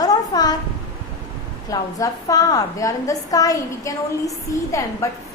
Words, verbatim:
or far? Clouds are far. They are in the sky. We can only see them, but